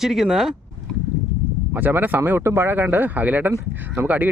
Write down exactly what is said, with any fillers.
ിരിക്കുന്നത് മച്ചാമാരെ സമയം ഒട്ടും പാഴാക്കാണ്ട് അഖിലേട്ടൻ നമുക്ക് അടി